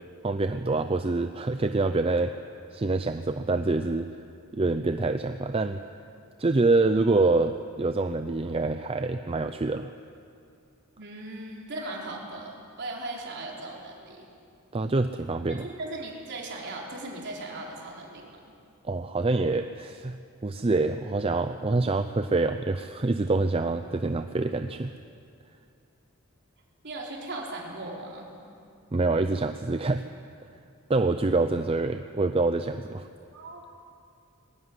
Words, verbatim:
方便很多啊，或是可以听到别人在心在想什么，但这也是有点变态的想法，但就觉得如果有这种能力，应该还蛮有趣的。嗯，这蛮好的，我也会想要有这种能力。对啊，就挺方便的。可是这是你最想要，这是你最想要的超能力吗？哦，好像也不是诶，我好想要，我好想要会飞哦，因为我一直都很想要在天上飞的感觉。你有去跳伞过吗？没有，一直想试试看，但我惧高症，所以我也不知道我在想什么。